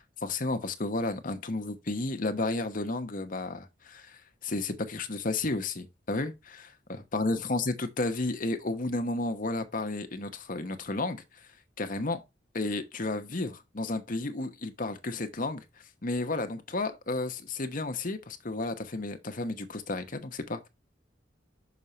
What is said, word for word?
Forcément, parce que voilà, un tout nouveau pays, la barrière de langue, euh, bah, c'est c'est pas quelque chose de facile aussi. T'as vu? Euh, parler le français toute ta vie et au bout d'un moment, voilà, parler une autre une autre langue, carrément. Et tu vas vivre dans un pays où ils parlent que cette langue. Mais voilà, donc toi, euh, c'est bien aussi parce que voilà, ta femme est, ta femme est du Costa Rica, donc c'est pas.